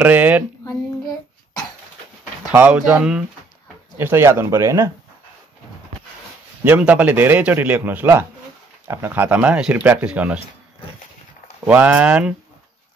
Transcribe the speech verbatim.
Hundred thousand यस्तो याद हुनु पर्यो हैन। यो पनि तपाईले धेरैचोटि लेख्नुहोस् ल आफ्नो खातामा, यसरी प्र्याक्टिस गर्नुहोस्। वान